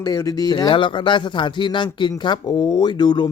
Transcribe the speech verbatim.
เร็วดีๆนะแล้วเราก็ได้สถานที่นั่งกินครับโอ้ยดูรวม